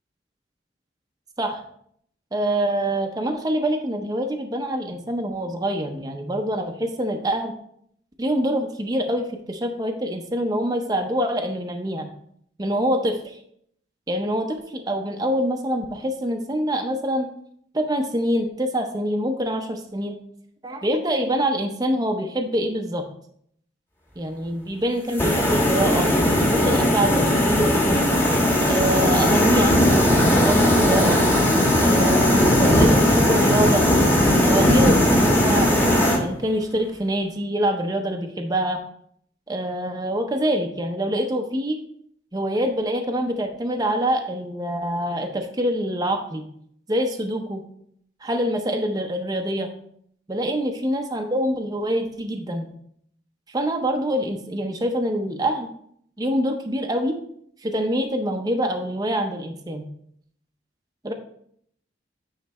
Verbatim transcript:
صح. آه كمان خلي بالك ان الهوايه دي بتبان على الانسان من وهو صغير، يعني برضو انا بحس ان الاهل ليهم دور كبير قوي في اكتشاف هوايه الانسان، ان هم يساعدوه على انه ينميها من وهو طفل. يعني من هو طفل، او من اول مثلا بحس من سن مثلا ثمان سنين تسع سنين ممكن عشر سنين، بيبدأ يبان على الانسان هو بيحب ايه بالظبط. يعني بيبان إن كان بيحب القراءة، ممكن ارجع لتفكيره، آه، انميه عنده رغبة في القراءة، آه، زي بيحب الرياضة، أوجهه إن هو آه، إن كان يشترك في نادي يلعب الرياضة اللي بيحبها. آه، وكذلك يعني لو لقيته في هوايات بلاقيها كمان بتعتمد على ال- آه، التفكير العقلي، زي السودوكو، حل المسائل الر- الرياضية. بلاقي إن في ناس عندهم الهواية دي جدا. فأنا برضو الإنس... يعني شايفة إن الأهل ليهم دور كبير قوي في تنمية الموهبة أو الهواية عند الإنسان.